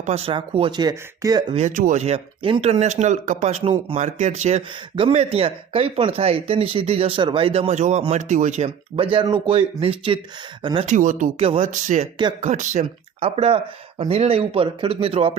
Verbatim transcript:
કપાસ રાખવો છે કે વેચવો છે. ઇન્ટરનેશનલ કપાસનું માર્કેટ છે, ગમે ત્યાં કંઈ પણ થાય તેની સીધી જ અસર વાયદામાં જોવા મળતી હોય છે. બજારનું કોઈ નિશ્ચિત નથી હોતું કે વધશે કે ઘટશે. આપણા નિર્ણય ઉપર ખેડૂત મિત્રો આપણે